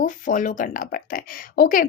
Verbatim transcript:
वो फॉलो करना पड़ता है। ओके,